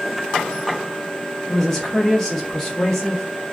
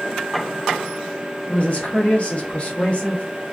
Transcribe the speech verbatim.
He was as courteous, as persuasive,